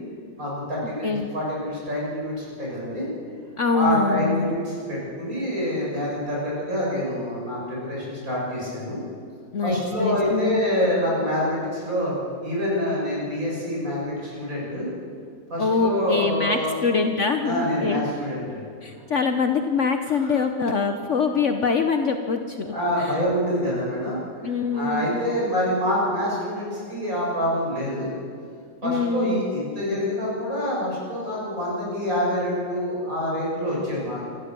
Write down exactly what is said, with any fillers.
మాకు ముప్పై okay. Minutes, నలభై మినిట్స్ టైమ్ లిమిట్స్ ఉంటాయి కదండీ! ఆ అవునవును. టైమ్ లిమిట్స్ పెట్టుకొని దానికి తగ్గట్టుగా నేను నా ప్రిపరేషన్ స్టార్ట్ చేశాను. నైస్. ఫస్ట్‌లో నైస్. అయితే నాకు మ్యాథమెటిక్స్‌లో ఈవెన్ నేను బీఎస్సీ మ్యాథమెటిక్స్ స్టూడెంట్. ఫస్ట్‌లో ఓకే. మ్యాథ్స్ స్టూడెంటా? ఆ! నేను ఓకే. మ్యాథ్స్ స్టూడెంట్ అండి. చాలా మందికి మ్యాథ్స్ అంటే ఒక ఫోబియా భయమని జెప్పొచ్చు. ఆ! భయం ఉంటుంది కదా మేడం. ఆహ్, హ్మ్. అయితే మరి మాకు మ్యాథ్స్ స్టూడెంట్స్‌కి ఆ ప్రాబ్లమ్ లేదు. ఫస్ట్‌లో ఇ హ్మ్. ఇంత జరిగినా కూడా ఫస్ట్‌లో నాకు వందకి యాభై రెండు ఆ రేంజ్‌లో వచ్చేవి మార్కులు.